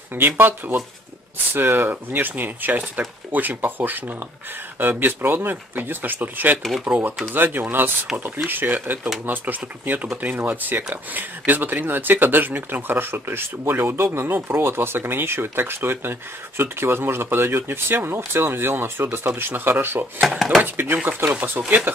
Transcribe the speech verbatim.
Геймпад вот с внешней части так очень похож на беспроводной. Единственное, что отличает его провод. Сзади у нас вот отличие, это у нас то, что тут нету батарейного отсека. Без батарейного отсека даже некоторым хорошо, то есть более удобно, но провод вас ограничивает, так что это все-таки возможно подойдет не всем, но в целом сделано все достаточно хорошо. Давайте перейдем ко второй посылке. Это